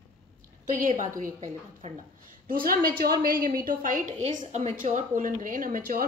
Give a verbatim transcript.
तो ये बात हुई एक पहली बात फंडा। दूसरा, mature mail gametophyte is a mature pollen grain. A mature